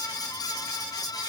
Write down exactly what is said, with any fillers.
(no speech)